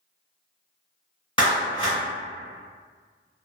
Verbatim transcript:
(no speech)